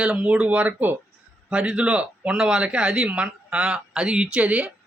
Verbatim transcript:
వేల మూడు వరకు పరిధిలో ఉన్న వాళ్ళకి అది మన అది ఇచ్చేది